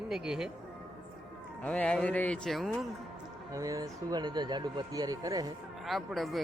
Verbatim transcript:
જિંદગી હે હવે આવી રહી છે ઊંઘ. હવે સુવાની તો જાડુ પર તૈયારી કરે છે આપણે.